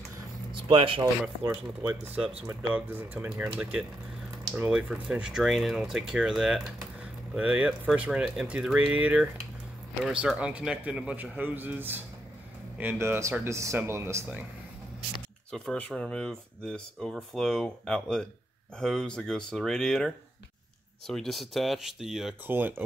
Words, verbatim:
splashing all over my floor, so I'm going to wipe this up so my dog doesn't come in here and lick it. I'm going to wait for it to finish draining and we'll take care of that. But uh, yep, first we're going to empty the radiator. Then we're going to start unconnecting a bunch of hoses and uh, start disassembling this thing. So first we're going to remove this overflow outlet hose that goes to the radiator. So we disattach the uh, coolant